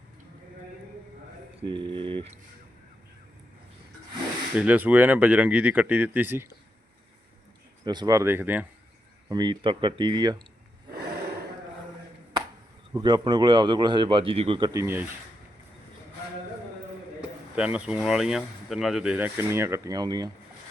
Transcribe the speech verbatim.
ਤੇ ਪਿਛਲੇ ਸੂਏ ਨੇ ਬਜਰੰਗੀ ਦੀ ਕੱਟੀ ਦਿੱਤੀ ਸੀ, ਇਸ ਵਾਰ ਦੇਖਦੇ ਹਾਂ। ਉਮੀਦ ਤਾਂ ਕੱਟੀ ਦੀ ਆ, ਕਿਉਂਕਿ ਆਪਣੇ ਕੋਲ ਆਪਦੇ ਕੋਲ ਹਜੇ ਬਾਜੀ ਦੀ ਕੋਈ ਕੱਟੀ ਨਹੀਂ ਆਈ। ਤਿੰਨ ਸੂਣ ਵਾਲੀਆਂ, ਤਿੰਨਾਂ 'ਚੋਂ ਦੇਖਦੇ ਹਾਂ ਕਿੰਨੀਆਂ ਕੱਟੀਆਂ ਆਉਂਦੀਆਂ।